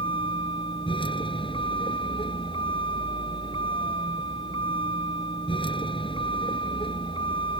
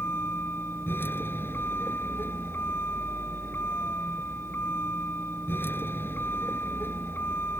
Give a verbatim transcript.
(no speech)